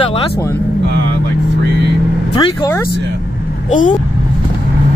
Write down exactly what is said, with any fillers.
That last one? Uh, like three. Three cars? Yeah. Oh.